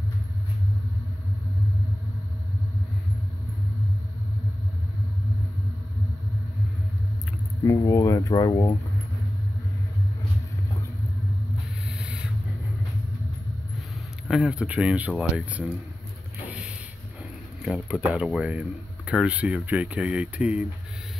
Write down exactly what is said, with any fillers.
Move all that drywall. I have to change the lights and got to put that away, and courtesy of J K eighteen